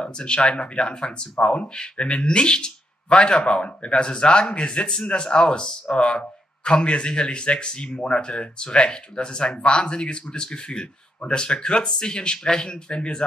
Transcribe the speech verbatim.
uns entscheiden, noch wieder anfangen zu bauen. Wenn wir nicht weiterbauen, wenn wir also sagen, wir sitzen das aus, äh, kommen wir sicherlich sechs, sieben Monate zurecht. Und das ist ein wahnsinniges gutes Gefühl. Und das verkürzt sich entsprechend, wenn wir sagen,